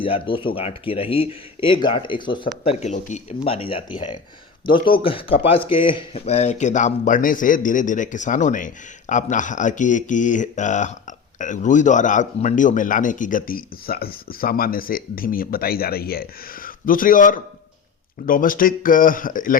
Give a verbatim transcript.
हजार दो सौ गांठ की रही एक गांठ एक सौ सत्तर किलो की मानी जाती है। दोस्तों, कपास के के दाम बढ़ने से धीरे धीरे किसानों ने अपना की की रुई द्वारा मंडियों में लाने की गति सा, सामान्य से धीमी बताई जा रही है। दूसरी ओर डोमेस्टिक